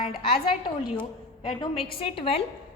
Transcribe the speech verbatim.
And as I told you, you have to mix it well